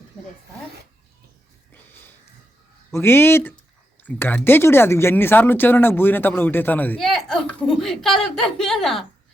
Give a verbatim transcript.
ఒకే గద్దే చూడు, అది ఎన్నిసార్లు వచ్చారో నాకు పోయినప్పుడు ఒకటే తనది.